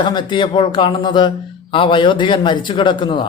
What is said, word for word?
അദ്ദേഹം എത്തിയപ്പോൾ കാണുന്നത് ആ വയോധികൻ മരിച്ചു കിടക്കുന്നതാണ്.